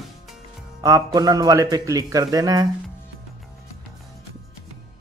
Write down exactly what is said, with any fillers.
आपको नन वाले पे क्लिक कर देना है।